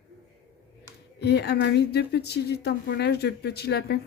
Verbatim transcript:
Et elle m'a mis deux petits tamponnage de petits lapins